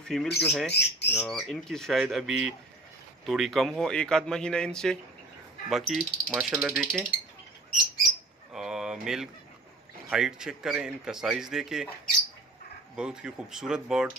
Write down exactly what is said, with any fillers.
Female जो है इनकी शायद अभी थोड़ी कम हो, एक आध महीना इनसे, बाकी माशाल्लाह देखें। मेल हाइट चेक करें, इनका साइज़ देखें, बहुत ही खूबसूरत बर्ड।